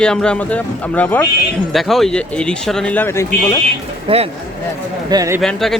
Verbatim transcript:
আমরা আমাদের আমরা আবার দেখাও এই যে এই রিক্সাটা নিলাম, এটাকে কি বলে? ভ্যান। ভ্যান। এই ভ্যানটাকে